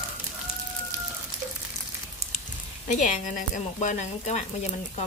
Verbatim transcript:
Nó vàng rồi nè, một bên nè các bạn. Bây giờ mình còn